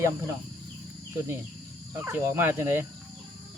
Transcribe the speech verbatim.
เยี่ยมพี่น้องชุดนี้เขาจะออกมาจังได